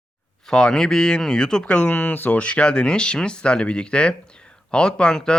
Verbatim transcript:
Fani Bey'in YouTube kanalımıza hoş geldiniz. Şimdi sizlerle birlikte Halkbank'ta